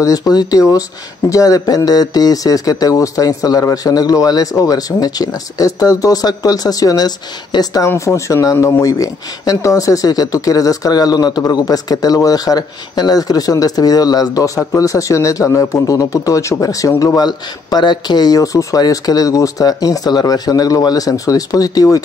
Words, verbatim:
dispositivos. Ya depende de ti si es que te gusta instalar versiones globales o versiones chinas. Estas dos actualizaciones están funcionando muy bien. Entonces, si es que tú quieres descargarlo, no te preocupes, que te lo voy a dejar en la descripción de este video las dos actualizaciones, la nueve punto uno punto ocho versión global, para aquellos usuarios que les gusta instalar versiones globales en su dispositivo y